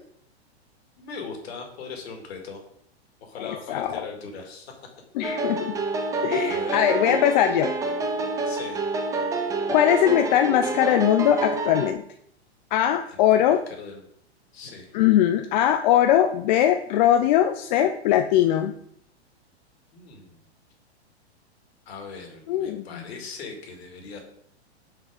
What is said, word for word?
Me gusta, podría ser un reto. Ojalá, ojalá esté a la Eso. altura. A ver, voy a empezar yo. Sí. ¿Cuál es el metal más caro del mundo actualmente? A, El metal más oro. caro del... Sí. Ujú, A, oro. B, rodio. C, platino. Mm, A ver, me Mm, parece que debería